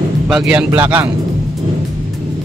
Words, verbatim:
bagian belakang.